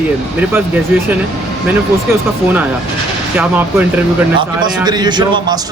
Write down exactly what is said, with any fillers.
मेरे पास ग्रेजुएशन है, मैंने पोस्ट किया, उसका फ़ोन आया कि हम आपको इंटरव्यू करना चाह रहे हैं।